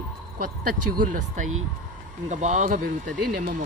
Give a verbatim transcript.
కొత్త చిగుర్లు వస్తాయి, ఇంకా బాగా పెరుగుతుంది నిమ్మ మొక్క.